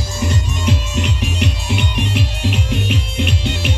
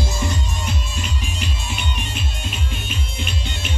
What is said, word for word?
(no speech)